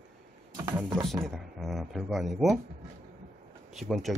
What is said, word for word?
만들었습니다. 아, 별거 아니고 기본적인